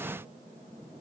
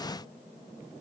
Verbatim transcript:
(no speech)